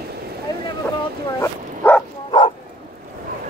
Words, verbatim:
I don't have a ball to her.